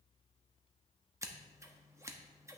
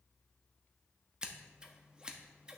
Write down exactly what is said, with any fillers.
(no speech)